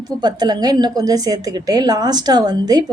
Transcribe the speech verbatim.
உப்பு பத்தலைங்க, இன்னும் கொஞ்சம் சேர்த்துக்கிட்டு லாஸ்ட்டாக வந்து இப்போ